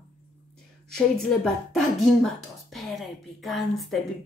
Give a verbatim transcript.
შეიძლება დაგიმატოს ფერები, განცდები,